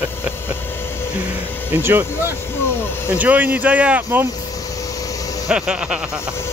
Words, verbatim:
Enjoy, enjoying your day out, Mum.